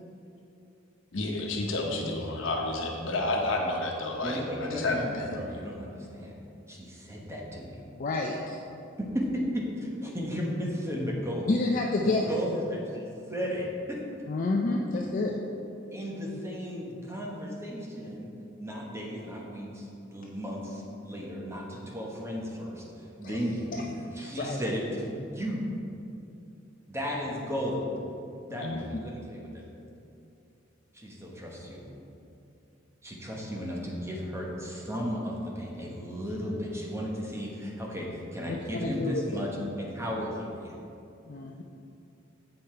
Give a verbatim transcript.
Yeah, she tell me she's doing her opposite, but I, I know that though. Like, I just haven't been. Bro, you don't understand. She said that to me. Right. You're missing the goal. You didn't have to get it. She said it. Mm-hmm. That's good. In the same conversation, not days, not weeks, months later, not to twelve friends first. Then she said it to you. That is gold. That let me tell you what that is. She still trusts you. She trusts you enough to give her some of the pain, a little bit. She wanted to see, okay, can I give him this much, and how will he react?